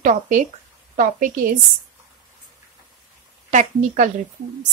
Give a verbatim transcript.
topic. Topic is technical reforms.